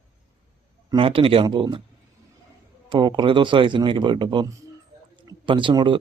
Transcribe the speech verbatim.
മാറ്റനിക്കാണ് പോകുന്നത്. അപ്പോൾ കുറേ ദിവസമായി സിനിമയ്ക്ക് പോയിട്ട്. അപ്പോൾ പനിച്ചമൂട്